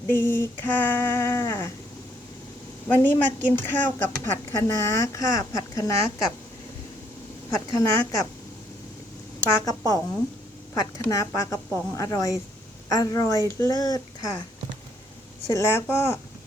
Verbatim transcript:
ดีค่ะวันนี้มากินข้าวกับผัดคะน้าค่ะผัดคะน้ากับผัดคะน้ากับปลากระป๋องผัดคะน้าปลากระป๋องอร่อยอร่อยเลิศค่ะเสร็จแล้วก็